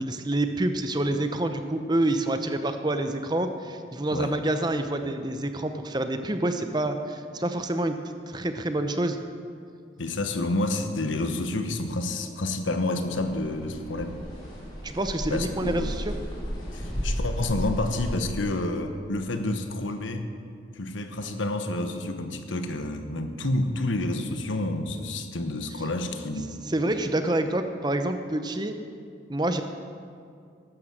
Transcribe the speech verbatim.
les pubs, c'est sur les écrans, du coup, eux, ils sont attirés par quoi, les écrans? Ils vont dans un magasin, ils voient des, des écrans pour faire des pubs. Ouais, c'est pas, c'est pas forcément une très très bonne chose. Et ça, selon moi, c'est les réseaux sociaux qui sont principalement responsables de, de ce problème. Tu penses que c'est uniquement les réseaux sociaux? Je pense en grande partie parce que euh, le fait de scroller, tu le fais principalement sur les réseaux sociaux comme TikTok, euh, même tous, tous les réseaux sociaux ont ce système de scrollage qui... C'est vrai que je suis d'accord avec toi. Par exemple, petit, moi j'ai